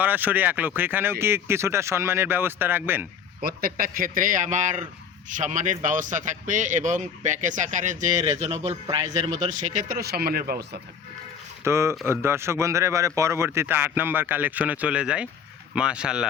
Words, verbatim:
সরাসরি এক লক্ষ। এখানেও কি কিছুটা সম্মানের ব্যবস্থা রাখবেন? প্রত্যেকটা ক্ষেত্রে আমার সম্মানের ব্যবস্থা থাকবে এবং প্যাকেজ আকারে যে রিজনেবল প্রাইজের মধ্যে সেক্ষেত্রেও সম্মানের ব্যবস্থা থাকবে। তো দর্শক বন্ধুরা, এবারে পরবর্তীতে আট নম্বর কালেকশনে চলে যাই। মাশাআল্লাহ,